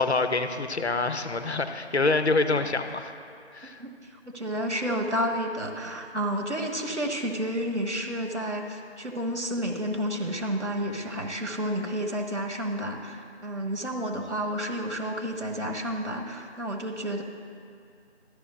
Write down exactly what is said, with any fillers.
淘淘给你付钱啊什么的，有的人就会这么想嘛。我觉得是有道理的，嗯，我觉得其实也取决于你是在去公司每天通勤上班，也是还是说你可以在家上班。嗯，你像我的话，我是有时候可以在家上班，那我就觉得。